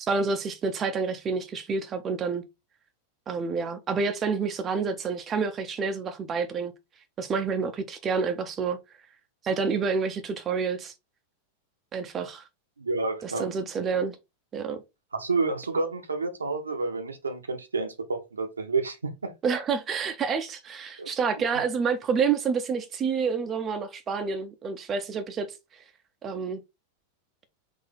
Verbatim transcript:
Es war dann so, dass ich 'ne Zeit lang recht wenig gespielt habe und dann ähm, ja. Aber jetzt, wenn ich mich so ransetze und ich kann mir auch recht schnell so Sachen beibringen. Das mache ich manchmal auch richtig gern, einfach so halt dann über irgendwelche Tutorials einfach Ja, das dann klar. so zu lernen, ja. Hast du hast du grad 'n Klavier zu Hause? Weil wenn nicht, dann könnte ich dir eins verkaufen tatsächlich. Echt? Stark. Ja, also mein Problem ist so 'n bisschen, ich ziehe im Sommer nach Spanien und ich weiß nicht, ob ich jetzt, ähm